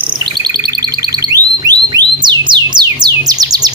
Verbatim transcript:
(no speech)